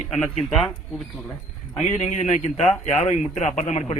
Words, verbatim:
ಅನ್ನೋದಕ್ಕಿಂತ ಹಂಗಿದ್ದೀನಿ ಹಿಂಗಿದ್ದೀನಿ ಅನ್ನೋದಕ್ಕಿಂತ ಯಾರೋ ಹಿಂಗೆ ಮುಟ್ಟರೆ ಅಪಾರ್ಥ ಮಾಡ್ಕೊಡಿ.